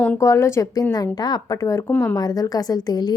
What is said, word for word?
Phone కాల్లో చెప్పిందంట. అప్పటి వరకు మా మరదలకి అసలు తెలియదు